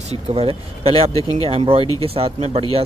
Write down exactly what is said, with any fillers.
Seat cover है। पहले आप देखेंगे एम्ब्रॉयडरी के साथ में बढ़िया